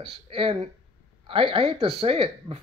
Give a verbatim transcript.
And I, I hate to say it,